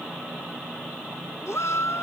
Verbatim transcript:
(no speech)